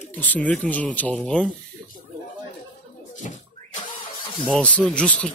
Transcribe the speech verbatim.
Тосын екінші жылы чығарылған. Бағасы жүз қырық